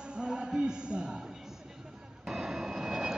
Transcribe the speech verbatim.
a la pista.